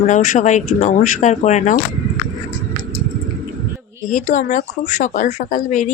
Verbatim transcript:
আমরাও সবাই একটু নমস্কার করে নাও। যেহেতু আমরা খুব সকাল সকাল বেরিয়ে